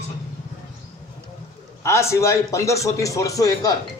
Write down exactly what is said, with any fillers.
આ સિવાય પંદરસોથી સોળસો એકર